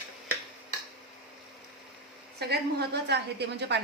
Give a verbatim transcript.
सगळ्यात महत्त्वाचं आहे ते म्हणजे पाणी